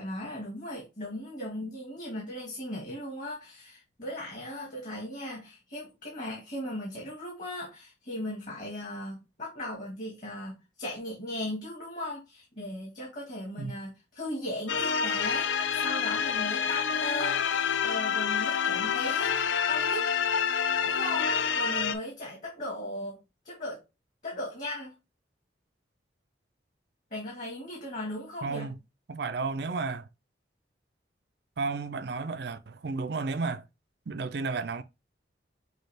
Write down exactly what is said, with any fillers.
Nói là đúng rồi, đúng giống như những gì mà tôi đang suy nghĩ luôn á. Với lại á, tôi thấy nha, khi cái mà khi mà mình chạy rút rút á thì mình phải ờ, bắt đầu bằng việc ờ, chạy nhẹ nhàng trước đúng không? Để cho cơ thể mình ờ, thư giãn trước đã. Sau đó mình mới tăng lên, rồi rồi mình mới cảm thấy đau nhức đúng không? Rồi mình mới chạy tốc độ tốc độ tốc độ nhanh. Bạn có thấy những gì tôi nói đúng không vậy? Không, không phải đâu. Nếu mà không, bạn nói vậy là không đúng rồi. Nếu mà đầu tiên là bạn nóng